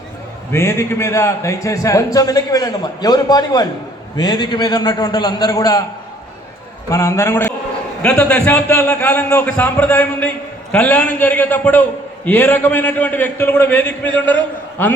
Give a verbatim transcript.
వేదిక మీద దయచేసి కొంచెం వెనక్కి వెళ్ళండి అమ్మా, ఎవరి పాటికి వాళ్ళు. వేదిక మీద ఉన్నటువంటి వాళ్ళందరూ కూడా మన అందరం కూడా గత దశాబ్దాల కాలంగా ఒక సాంప్రదాయం ఉంది. కళ్యాణం జరిగేటప్పుడు ఏ రకమైనటువంటి వ్యక్తులు కూడా వేదిక మీద ఉండరు.